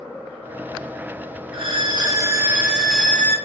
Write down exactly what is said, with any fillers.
(no speech)